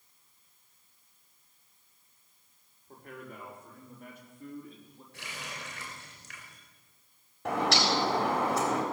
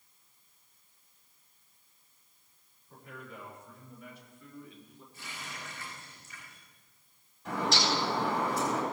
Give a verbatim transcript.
Prepare thou for him the magic food and flip.